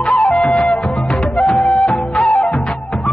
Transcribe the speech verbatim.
(no speech)